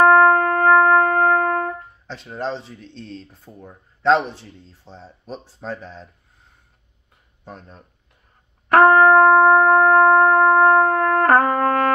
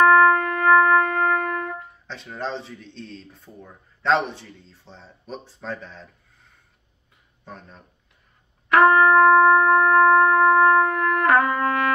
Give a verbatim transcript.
Actually, no, that was G to E before. That was G to E flat. Whoops, my bad. Wrong note.